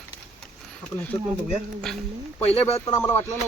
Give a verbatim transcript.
आपण ह्याच्यात पण बघूया. पहिल्या वेळात पण आम्हाला वाटलं